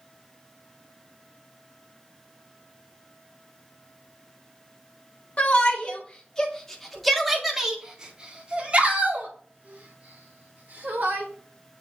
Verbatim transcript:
Get away from me! No! Who are you?